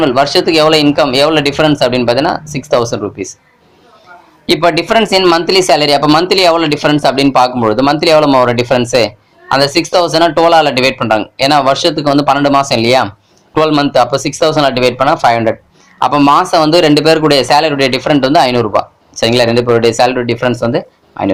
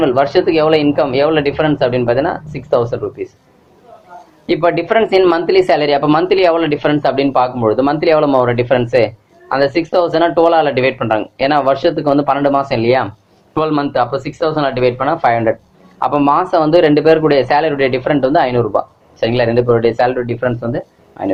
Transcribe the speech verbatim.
வருஷத்துக்கு எவ்வளோ இன்கம் எவ்வளோ டிஃபரன்ஸ் அப்படின்னு பார்த்தீங்கன்னா சிக்ஸ் தௌசண்ட் ருபீஸ். இப்போ டிஃபரன்ஸ் இன் மந்த்லி சேலரி, அப்போ மந்த்லி எவ்வளோ டிஃபரன்ஸ் அப்படின்னு பார்க்கும்பொழுது மந்த்லி எவ்வளோ ஒரு டிஃபரன்ஸு அந்த சிக்ஸ் தௌசண்ட் டுவெல் டிவைட் பண்ணுறாங்க. ஏன்னா வருஷத்துக்கு வந்து பன்னெண்டு மாதம் இல்லையா, டுவெல் மந்த். அப்போ சிக்ஸ் தௌசண்ட் டிவைட் பண்ணால் ஃபைவ் ஹண்ட்ரட். அப்போ மாதம் வந்து ரெண்டு பேருக்குடைய சேலரியுடைய டிஃபரன்ஸ் வந்து ஐநூறுரூபா. சரிங்களா, ரெண்டு பேருடைய சேலரி டிஃபரன்ஸ் வந்து